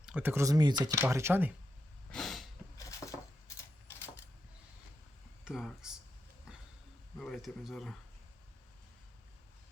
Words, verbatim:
Я так розумію, це типа гречаний. Так. Давайте ми зараз